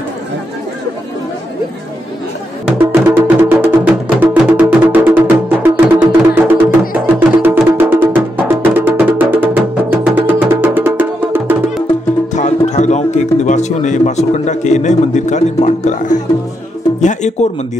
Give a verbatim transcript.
थाल गांव के निवासियों ने मां सुरकंडा के नए मंदिर का निर्माण कराया है। यहाँ एक और मंदिर